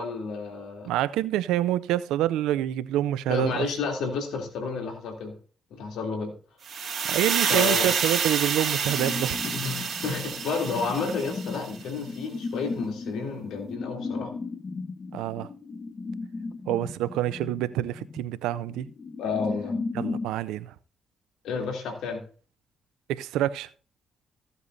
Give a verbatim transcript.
ما اكيد مش هيموت يا اسطى، ده اللي بيجيب لهم لا مشاهدات معلش، اصلا. لا سيلفستر ستالوني اللي حصل كده، اللي حصل له كده. اكيد مش هيموت يا اسطى، ده اللي بيجيب لهم مشاهدات بس. برضه هو عامة يا اسطى، لا الفيلم فيه شوية ممثلين جامدين أوي بصراحة. اه. هو بس لو كانوا يشيلوا البت اللي في التيم بتاعهم دي. اه والله. يلا ما علينا. ايه رشح تاني؟ اكستراكشن.